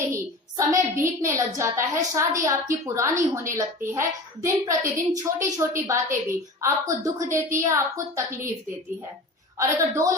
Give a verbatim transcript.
ही समय बीतने लग जाता है, शादी आपकी पुरानी होने लगती है। दिन प्रतिदिन छोटी छोटी बातें भी आपको दुख देती है, आपको तकलीफ देती है। और अगर दो